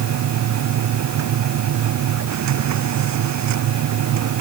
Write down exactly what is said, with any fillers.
(no speech)